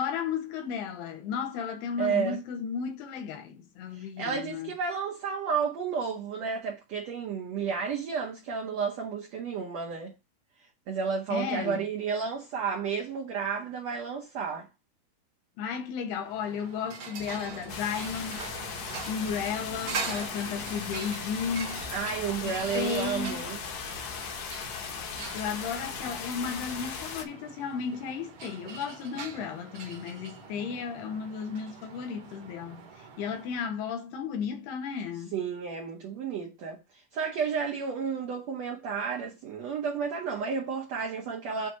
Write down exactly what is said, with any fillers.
Adoro a música dela. Nossa, ela tem umas é. músicas muito legais. Ela disse que vai lançar um álbum novo, né? Até porque tem milhares de anos que ela não lança música nenhuma, né? Mas ela falou é. que agora iria lançar. Mesmo grávida, vai lançar. Ai, que legal. Olha, eu gosto dela, da Diamond, Umbrella, que ela canta com o Jay-Z. Ai, Umbrella eu amo. Eu adoro aquela, uma das minhas favoritas realmente é a Stay. Eu gosto da Umbrella também, mas Stay é uma das minhas favoritas dela. E ela tem a voz tão bonita, né? Sim, é muito bonita. Só que eu já li um documentário, assim, não um documentário não, uma reportagem falando que ela